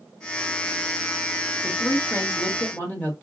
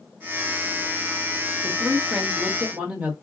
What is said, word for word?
The three friends looked at one another.